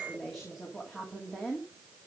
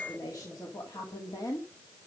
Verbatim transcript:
explanations of what happened then.